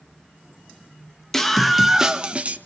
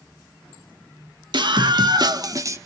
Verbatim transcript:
(no speech)